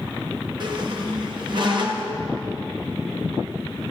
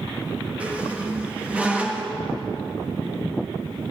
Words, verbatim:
(no speech)